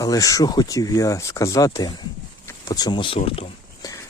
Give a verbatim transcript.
Але що хотів я сказати по цьому сорту?